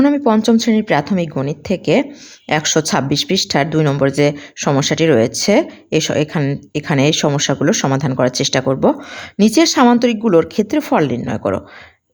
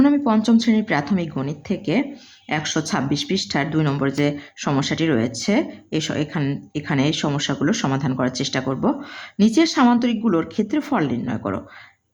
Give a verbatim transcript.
আমি পঞ্চম শ্রেণীর প্রাথমিক গণিত থেকে একশো ছাব্বিশ পৃষ্ঠার দুই নম্বর যে সমস্যাটি রয়েছে এখানে এখানে এই সমস্যাগুলো সমাধান করার চেষ্টা করব। নিচের সামান্তরিকগুলোর ক্ষেত্রফল নির্ণয় করো।